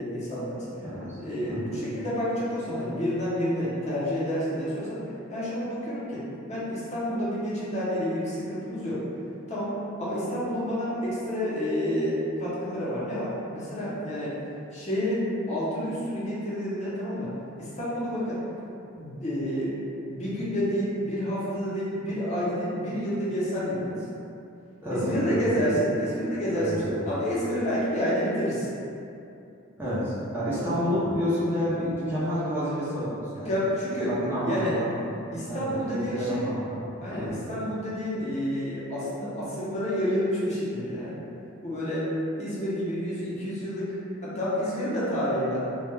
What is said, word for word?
insanlar. Eee, bu şekilde bakacak olsam, hani, birinden birini tercih edersin diye sorarsan ben şuna bakıyorum ki ben İstanbul'da bir geçim derneğiyle ilgili bir sıkıntımız yok. Tamam ama İstanbul'un bana ekstra, eee, katkıları var. Ne var? Mesela, yani, şehrin altını üstünü getirdiğinde, tamam mı? İstanbul'da bakın, eee, bir günde değil, bir haftada değil, bir ayda değil, bir yılda gezsen bitmez. İzmir'i de gezersin, İzmir'i de gezersin ama İzmir'i belki bir ayda bitirirsin. Evet. Ya, İstanbul'un diyorsun yani bir mükemmel bir vazifesi var diyorsun yani. Mükemmel çünkü Kendini yani anlatma, İstanbul dediğin kendini şey anlatma. aynen İstanbul dediğin, eee, aslında asırlara yayılmış bir şehir yani. Bu böyle İzmir gibi yüz iki yüz yıllık hatta İzmir'in de tarihi var.